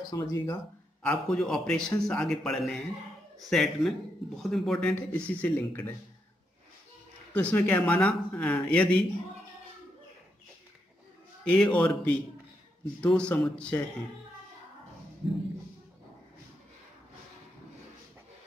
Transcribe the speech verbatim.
समझिएगा, आपको जो ऑपरेशंस आगे पढ़ने हैं सेट में बहुत इंपॉर्टेंट है, इसी से लिंक्ड है। तो इसमें क्या माना, यदि ए और बी दो समुच्चय हैं,